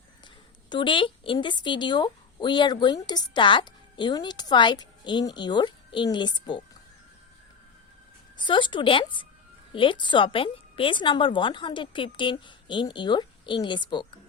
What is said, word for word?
Today in this video we are going to start Unit five in your English book. So students, let's open page number one hundred fifteen in your English book.